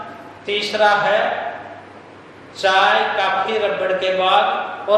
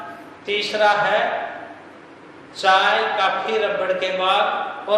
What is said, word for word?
तीसरा है चाय, कॉफी, रबड़ के बाद